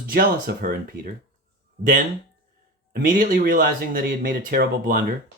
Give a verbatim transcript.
jealous of her and Peter. Then, immediately realizing that he had made a terrible blunder,